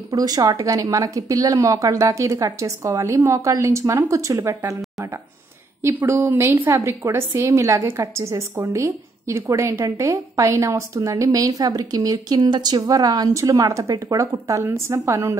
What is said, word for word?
ఇప్పుడు షార్ట్ గానే మనకి పిల్లల మోకాళ్ళ దాకా ఇది కట్ చేసుకోవాలి. మోకాళ్ళ నుంచి మనం కుచ్చులు పెట్టాలన్నమాట. ఇప్పుడు మెయిన్ ఫ్యాబ్రిక్ కూడా సేమ్ ఇలాగే కట్ చేసేసుకోండి. ఇది కూడా ఏంటంటే పైన వస్తుందండి. మెయిన్ ఫ్యాబ్రిక్ కి మీరు కింద చివర అంచులు మడత పెట్టి కూడా కుట్టాల్సిన పని ఉండదు.